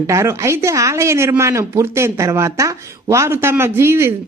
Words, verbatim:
అంటారు. అయితే ఆలయ నిర్మాణం పూర్తయిన తర్వాత వారు తమ జీవి